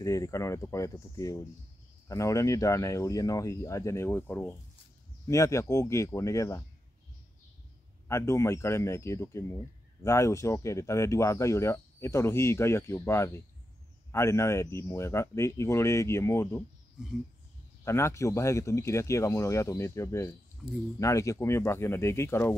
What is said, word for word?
tiriri kana ore tukoretwo tukiuri kana ore ni ndana yurie no hihi anja ni gugikorwo ni atia kungikwo nigetha andu maikare me kindu kimwe thayo ucoke ta wendi wa Ngai uria itondu hihi Ngai akiumba thi ari na wendi mwega iguru rigie mundu kana akiumba he gitumi kiria kiega muno giatumite ombe na arikie kumiumba kiona ndingiikara